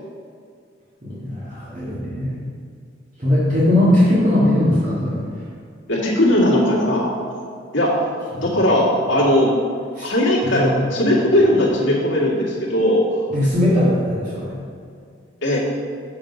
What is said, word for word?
いやー、えーそれ手のテクノなんですか、それ。いや、テクノなのかないや、だから、あの、早いから詰め込めるんだ詰め込めるんですけど、デスメタルじゃないですか、あれ。え